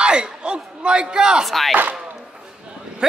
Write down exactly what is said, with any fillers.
Oh my god! Sai.